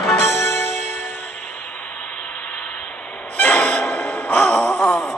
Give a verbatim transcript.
(no speech)